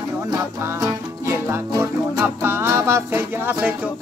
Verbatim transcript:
Y el acordeón apaba, se ya se echó.